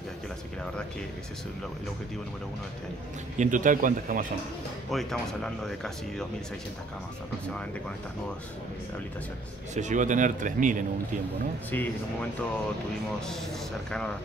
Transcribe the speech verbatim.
Así que la verdad es que ese es el objetivo número uno de este año. ¿Y en total cuántas camas son? Hoy estamos hablando de casi dos mil seiscientas camas aproximadamente con estas nuevas habilitaciones. Se llegó a tener tres mil en un tiempo, ¿no? Sí, en un momento tuvimos cercano a